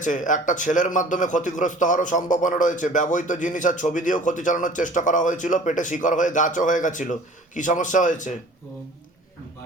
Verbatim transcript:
একটা ছেলের মাধ্যমে ক্ষতিগ্রস্ত হওয়ারও সম্ভাবনা রয়েছে। ব্যবহৃত জিনিস আর ছবি দিয়েও ক্ষতি চালানোর চেষ্টা করা হয়েছিল, পেটে শিকড় হয়ে গাছও হয়ে গেছিল। কি সমস্যা হয়েছে?